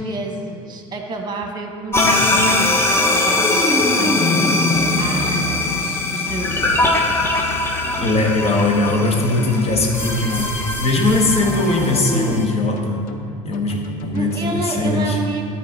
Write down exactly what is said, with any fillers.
vezes acabava eu Ele é legal, legal, eu gosto muito de Jesse porque mesmo ele sendo um imbecil, um idiota, e ao mesmo momento imbecil.